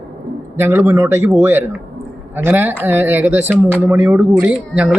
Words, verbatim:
ഞങ്ങൾ മുന്നോട്ടേക്ക് പോവുകയായിരുന്നു. അങ്ങനെ ഏകദേശം മൂന്ന് മണിയോട് കൂടി ഞങ്ങൾ